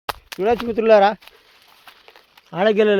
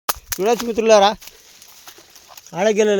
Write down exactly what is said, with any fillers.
చూడొచ్చు మిత్రులారా, ఆడగెల